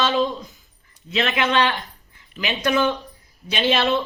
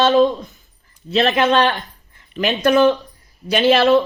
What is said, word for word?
జీలకర్ర, మెంతులు, ధనియాలు